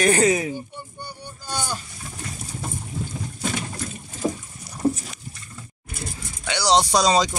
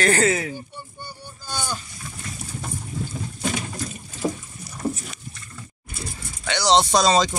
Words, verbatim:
Por favor, no. Hello, assalamualaikum.